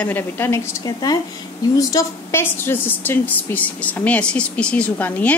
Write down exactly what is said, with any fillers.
मेरा बेटा। नेक्स्ट कहता है used of pest resistant species, हमें ऐसी स्पीसीज उगानी है